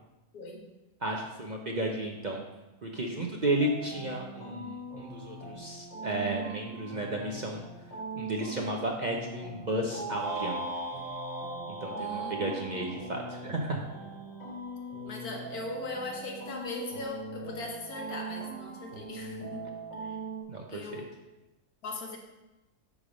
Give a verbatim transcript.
Acho que foi uma pegadinha, então. Porque junto dele tinha um, um dos outros é, membros, né, da missão. Um deles se chamava Edwin Buzz Aldrin. Então teve uma pegadinha aí, de fato. Mas eu, eu achei que talvez eu, eu pudesse acertar, mas não acertei. Não, perfeito. Eu posso fazer